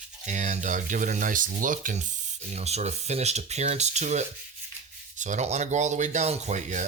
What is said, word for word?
and uh, give it a nice look and, you know, sort of finished appearance to it. So I don't want to go all the way down quite yet.